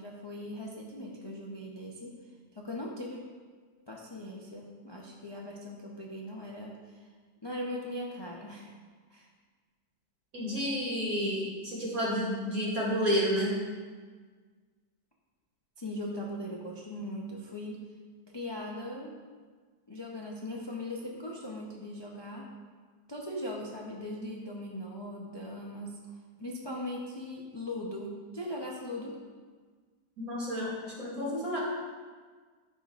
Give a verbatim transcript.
Já foi recentemente que eu joguei desse, só que eu não tive paciência. Acho que a versão que eu peguei não era, não era muito minha cara. E de. Você tinha falado de, de tabuleiro, né? Sim, jogo tabuleiro, eu gosto muito. Eu fui criada jogando assim. Minha família sempre gostou muito de jogar todos os jogos, sabe? Desde dominó, damas, principalmente Ludo. Já jogasse Ludo? Nossa, eu acho que eu nunca ouvi falar.